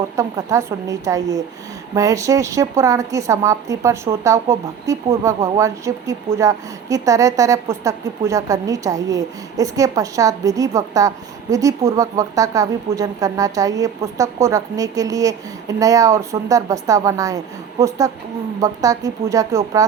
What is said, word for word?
उत्तम कथा सुननी चाहिए। महर्षि शिव पुराण की समाप्ति पर श्रोताओं को भक्ति पूर्वक भगवान शिव की पूजा की तरह तरह पुस्तक की पूजा करनी चाहिए। इसके पश्चात विधि वक्ता विधि पूर्वक वक्ता का भी पूजन करना चाहिए। पुस्तक को रखने के लिए नया और सुंदर बस्ता बनाएं। पुस्तक वक्ता की पूजा के उपरांत